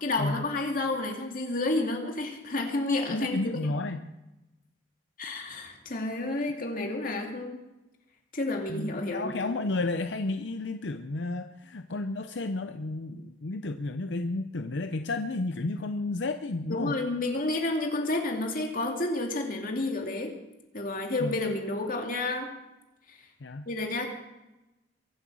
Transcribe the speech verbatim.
cái đầu nó có hai cái râu này, xong bên dưới thì nó có thể là cái miệng Nó sẽ hay cái gì. miệng nó này. Trời ơi, câu này đúng là trước giờ Ừ. mình hiểu hiểu Khéo khéo mọi người lại hay nghĩ liên tưởng ờ, con ốc sên nó lại liên tưởng kiểu như cái tưởng đấy là cái chân ấy, như kiểu như con rết ấy đúng Đúng không? rồi, mình cũng nghĩ rằng như con rết là nó sẽ có rất nhiều chân để nó đi kiểu đấy. Được rồi, thế Ừ. bây giờ mình đố cậu nha. Yeah. Bây giờ nhá,